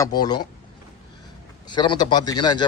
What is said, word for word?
போகணும். சிரமத்தை பார்த்தீங்கன்னா என்ஜாய்